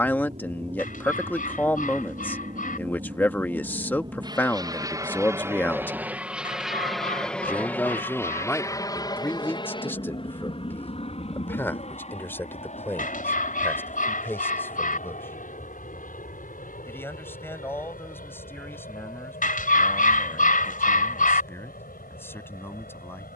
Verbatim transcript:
silent and yet perfectly calm moments in which reverie is so profound that it absorbs reality. Jean Valjean might have been three leagues distant from the a path which intersected the plains, past a few paces from the bush. Did he understand all those mysterious murmurs which warn or impugn his spirit at certain moments of life?